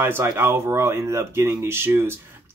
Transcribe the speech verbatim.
Like, I overall ended up getting these shoes